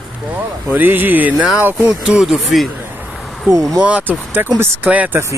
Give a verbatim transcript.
Bola. Original com tudo, fi. Com moto, até com bicicleta, fi.